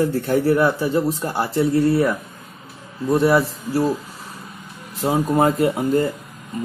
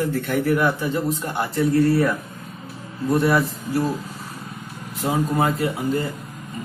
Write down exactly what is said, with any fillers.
दिखाई दे रहा था जब उसका आंचल गिर गया। वो आज जो श्रवण कुमार के अंदर